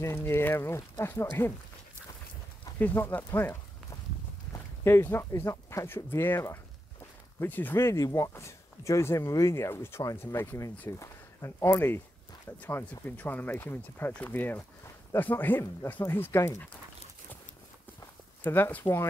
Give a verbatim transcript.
in the air and all. That's not him. He's not that player. Yeah, he's not, he's not Patrick Vieira, which is really what Jose Mourinho was trying to make him into. And Oli, at times, have been trying to make him into Patrick Vieira. That's not him. That's not his game. So that's why